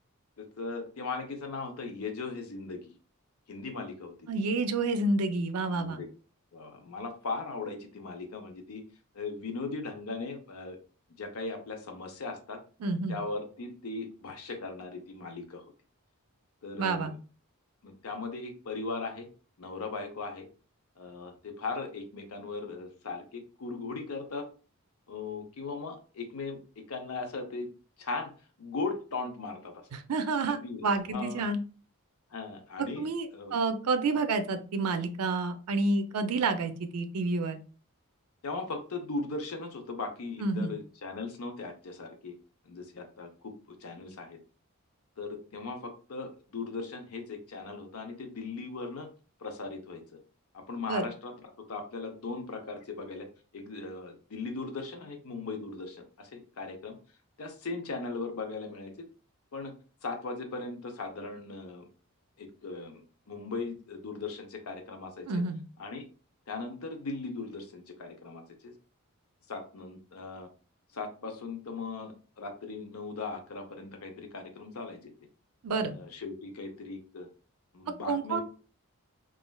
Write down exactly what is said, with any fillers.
तर त्या मालिकेचं नाव होतं ये जो है जिंदगी. हिंदी मालिका होती ती. ये जो है जिंदगी. वाह, वाह, वाह! जिंदगी. अ, मला फार आवडायची ती मालिका म्हणजे ती अ, विनोदी ढंगाने अ, ज्या काही आपल्या समस्या असतात, हं, हं. त्यावरती ती भाष्य करणारी ती मालिका होती. तर वाह, वाह! अ, त्यामध्ये एक परिवार आहे, नवरा-बायको आहे. अ, ते फार एकमेकांवर अ, सारखे कुरघोडी करतात अ, किंवा मग एकमेकांना असं ते छान गोड टॉन्ट मारतात असं. अगदी वाह! किती हां, छान. हां मग आणि तुम्ही अ अ, कधी बघायचात ती मालिका आणि कधी लागायची ती टीव्हीवर? तेव्हा फक्त दूरदर्शनच होतं. बाकी हं, इतर हं. चॅनल्स नव्हते आजच्यासारखे. जसे आता खूप चॅनल्स आहेत. तर तेव्हा फक्त दूरदर्शन हेच एक चॅनल होतं आणि ते दिल्लीवरनं प्रसारित व्हायचं. आपण बरं. महाराष्ट्रात राहतो तर आपल्याला दोन प्रकारचे बघायला एक अ, दिल्ली दूरदर्शन आणि एक मुंबई दूरदर्शन असे कार्यक्रम त्या सेम चॅनलवर बघायला मिळायचे. पण सात वाजेपर्यंत साधारण अ, एक अ, मुंबई दूरदर्शनचे कार्यक्रम असायचे हं, हं. आणि त्यानंतर दिल्ली दूरदर्शनचे कार्यक्रम असायचे. सात नंत अ, सात पासून तर मग रात्री नऊ दहा अकरा पर्यंत काहीतरी कार्यक्रम चालायचे ते. बरं. अ, शेवटी काहीतरी एक अ, मग बातम्या कोण-कोण